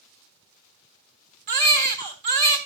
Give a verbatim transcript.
(no speech)